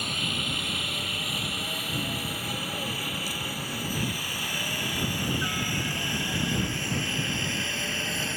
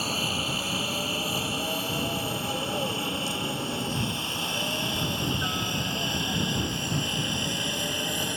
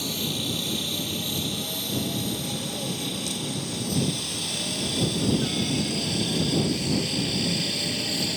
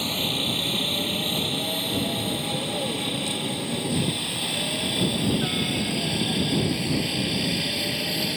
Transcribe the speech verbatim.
(no speech)